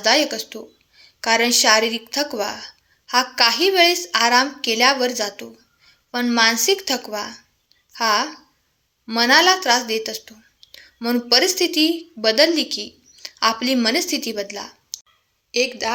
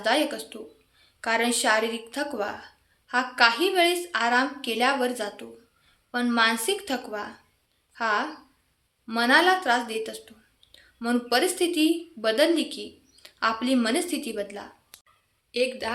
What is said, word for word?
दायक असतो, कारण शारीरिक थकवा हा काही वेळेस आराम केल्यावर जातो, पण मानसिक थकवा हा मनाला त्रास देत असतो. म्हणून परिस्थिती बदलली की आपली मनस्थिती बदला. एकदा